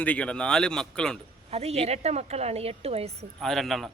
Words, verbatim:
ചിന്തിക്കണ്ട, നാല് മക്കളുണ്ട്. അത് ഇരട്ട മക്കളാണ്, എട്ട് വയസ്സ്. ആ രണ്ടെണ്ണം